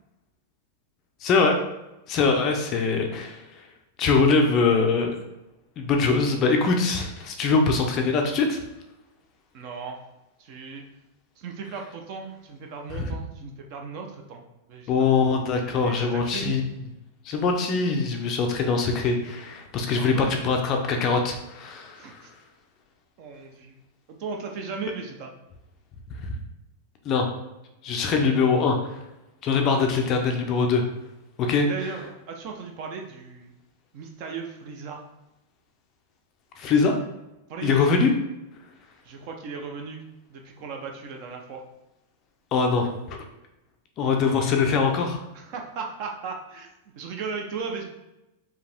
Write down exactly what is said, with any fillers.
C'est vrai, c'est vrai, c'est tu relèves euh, une bonne chose. Bah écoute, si tu veux, on peut s'entraîner là tout de suite. Non, tu, tu nous fais perdre ton temps, tu nous fais perdre mon temps, tu nous fais perdre notre temps, Vegeta. Bon, d'accord, Et j'ai t'as fini. menti. J'ai menti, je me suis entraîné en secret. Parce que je voulais pas que tu me rattrapes, Kakarot. Oh mon Dieu. Toi, on te l'a fait jamais, Vegeta. Non, je serai le numéro un. J'en ai marre d'être l'éternel numéro deux. Ok? Et d'ailleurs, as-tu entendu parler du mystérieux Frieza? Frieza? Il est Frieza. revenu? Je crois qu'il est revenu depuis qu'on l'a battu la dernière fois. Oh non, on va devoir se le faire encore. Je rigole avec toi, mais